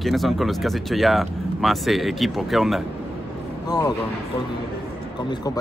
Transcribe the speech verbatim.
¿Quiénes son con los que has hecho ya más eh, equipo? ¿Qué onda? No, con, con, con mis compañeros.